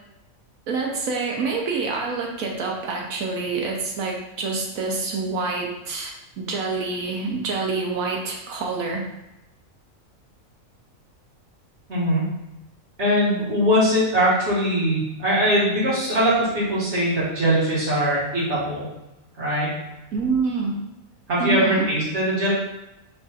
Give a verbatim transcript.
let's say maybe I'll look it up actually. It's like just this white jelly, jelly white color. Mhm. And was it actually I, I because a lot of people say that jellyfish are eatable, right? Mm. Have you ever Mm-hmm. tasted a jelly?